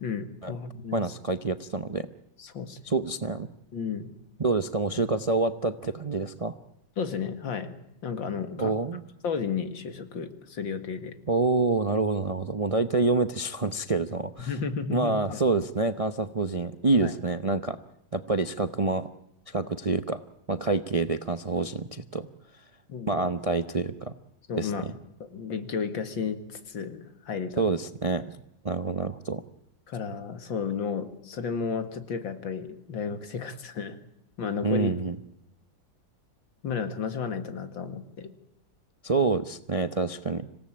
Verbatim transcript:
うん。はい。ファイナンス会計やってたので。そうですね。そうですね。うん。どうですか？もう就活は終わったって感じですか？そうですね。はい。なんかあの、か、おー、サウジに就職する予定で。おー、なるほど、なるほど。もう大体読めてしまうんですけれども。まあ、そうですね。監査法人。いいはい。ですね。なんか、やっぱり資格も、資格というか、まあ、会計で監査法人っていうと、まあ、安泰というか、そう、ですね。まあ、勉強を活かしつつ入れたそうですね。なるほど、なるほど。から、そうの、それも終わっちゃってるから、やっぱり大学生活まあ、うん、残り、うん。までは楽しまないとなとは思って。そうですね。確かに。